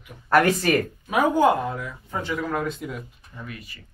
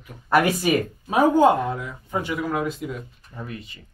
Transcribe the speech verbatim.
Avicii. Ma è uguale. Francesco, come l'avresti detto? Avicii.